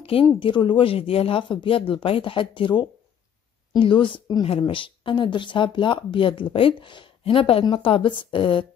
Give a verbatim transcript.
كاين ديروا الوجه ديالها في بياض البيض عاد ديروا اللوز مهرمش. انا درتها بلا بياض البيض. هنا بعد ما طابت